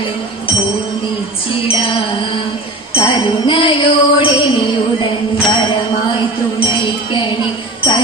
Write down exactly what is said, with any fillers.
കരുണയോടെ നീ ഉടൻ വരമായി തുണയ്ക്കണി.